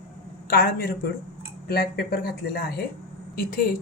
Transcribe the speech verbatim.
काळा मिरपूड black paper घातलेला आहे. इथे